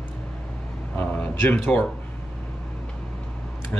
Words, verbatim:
uh, Jim Thorpe.